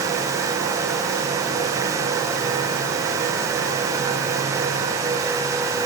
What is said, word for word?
(no speech)